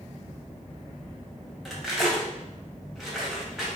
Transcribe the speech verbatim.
(no speech)